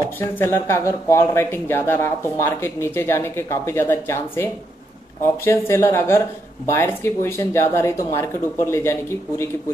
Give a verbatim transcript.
Option seller का अगर call writing ज्यादा रहा तो मार्केट नीचे जाने के काफी ज्यादा चांस है। ऑप्शन सेलर अगर बायर्स की पोजीशन ज्यादा रही तो मार्केट ऊपर ले जाने की पूरी की पूरी